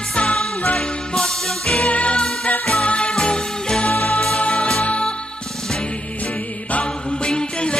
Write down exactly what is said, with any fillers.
Sang ngời một đường kiếm thép oai hùng đưa. Này bao hùng binh tiến lên.